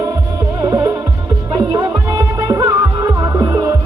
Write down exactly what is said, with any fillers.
(no speech)